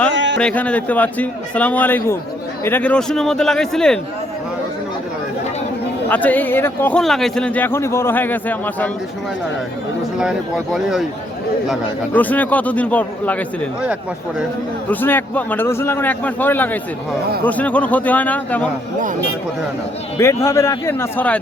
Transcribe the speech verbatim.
আমরা এখানে দেখতে পাচ্ছি। আসসালামু আলাইকুম। এটা কি রসুনের মধ্যে লাগাইছিলেন? আচ্ছা, এটা কখন লাগাইছিলেন যে এখনই বড় হয়ে গেছে? মাশাআল্লাহ, সময় লাগায় রসুন লাগানোর পর পরই ওই লাগায়। রসুনের কতদিন পর লাগাইছিলেন? ওই এক মাস পরে। রসুনের এক মানে রসুন লাগানোর এক মাস পরে লাগাইছেন? রসুনের কোনো ক্ষতি হয় না তেমন? না, ক্ষতি হয় না। বেড ভাবে রাখেন না ছড়ায়?